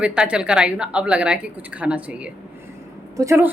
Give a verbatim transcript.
इतना चल कर आई हूँ ना, अब लग रहा है कि कुछ खाना चाहिए। तो चलो